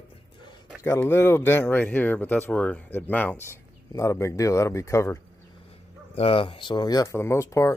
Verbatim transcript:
It's got a little dent right here, but that's where it mounts. Not a big deal. That'll be covered. Uh, so yeah, for the most part,